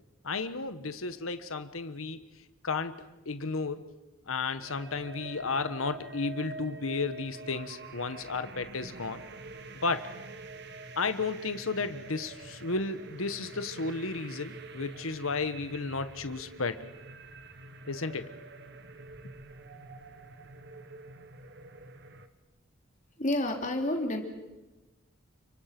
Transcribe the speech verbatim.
I know this is like something we can't ignore, and sometimes we are not able to bear these things once our pet is gone. But I don't think so that this will this is the solely reason which is why we will not choose pet, isn't it? Yeah, I would.